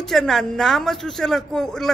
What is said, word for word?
च्या नाम सुसे